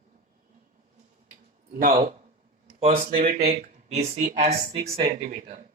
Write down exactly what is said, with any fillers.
Now, firstly we take B C as six centimeter.